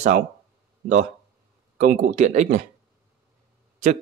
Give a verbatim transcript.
sáu. Rồi, công cụ tiện ích này.